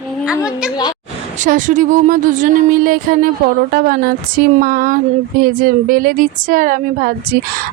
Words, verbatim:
শাশুড়ি বৌমা দুজনে মিলে এখানে পরোটা বানাচ্ছি, মা ভেজে বেলে দিচ্ছে আর আমি ভাজছি।